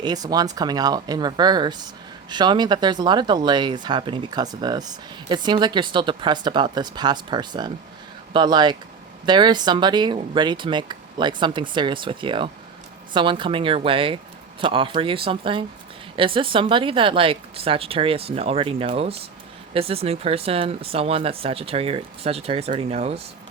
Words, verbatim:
Ace of Wands coming out in reverse, showing me that there's a lot of delays happening because of this. It seems like you're still depressed about this past person, but like there is somebody ready to make like something serious with you. Someone coming your way to offer you something. Is this somebody that like Sagittarius already knows? Is this new person someone that Sagittarius Sagittarius already knows?